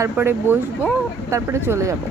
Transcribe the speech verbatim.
তারপরে বসবো, তারপরে চলে যাব।